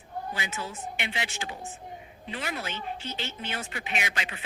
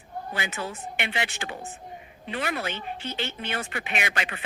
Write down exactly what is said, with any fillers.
lentils, and vegetables. Normally, he ate meals prepared by professionals.